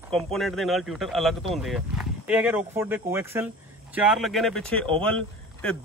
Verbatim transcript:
Component ਦੇ ਨਾਲ tutor ਅਲੱਗ ਤੋਂ ਹੁੰਦੇ ਆ। ਇਹ ਹੈਗੇ ਰੋਕਫੋਰਟ ਦੇ ਕੋਐਕਸਲ, ਚਾਰ ਲੱਗੇ ਨੇ ਪਿੱਛੇ ਓਵਲ ਤੇ